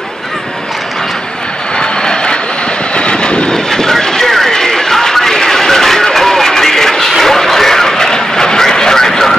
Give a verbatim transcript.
Security, I made the beautiful D H one jam. Great stripes on